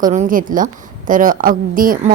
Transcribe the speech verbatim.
करून घेतलं तर अगदी